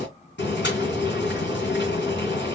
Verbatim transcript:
(no speech)